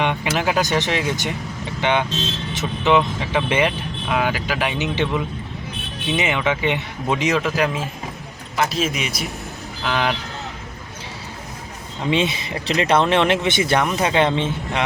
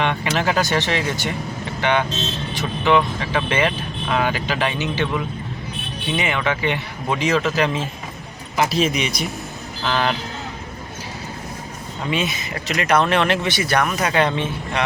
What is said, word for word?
কেনাকাটা শেষ হয়ে গেছে। একটা ছোট্ট একটা বেড আর একটা ডাইনিং টেবিল কিনে ওটাকে বডি অটোতে আমি পাঠিয়ে দিয়েছি। আর আমি অ্যাকচুয়ালি টাউনে অনেক বেশি জ্যাম থাকায় আমি